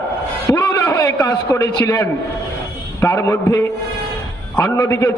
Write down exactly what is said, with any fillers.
পুরোদা হয়ে কাজ করেছিলেন। তার মধ্যে অন্যদিকে